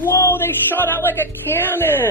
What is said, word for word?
Whoa, they shot out like a cannon!